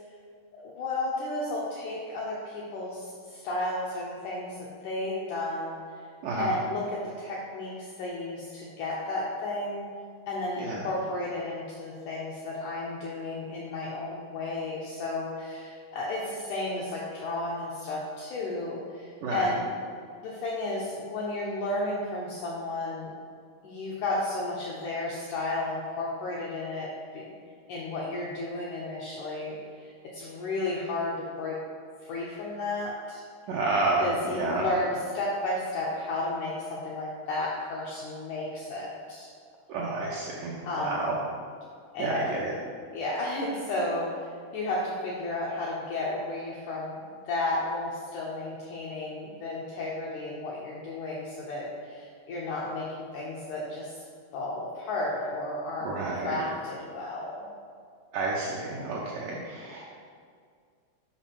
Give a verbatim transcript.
What I'll do is I'll take other people's styles or things that they've done and look at the techniques they use to get that thing and then incorporate it into the things that I'm doing in my own way. So uh, it's the same as like drawing and stuff too. And the thing is, when you're learning from someone, you've got so much of their style incorporated in it b- in what you're doing initially. It's really hard to break free from that because you've learned step by step how to make something like that person makes it. Um, and yeah, and so you have to figure out how to get away from that while still maintaining the integrity in what you're doing so that you're not making things that just fall apart or aren't crafted well.